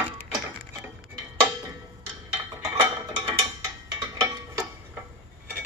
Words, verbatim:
(no speech)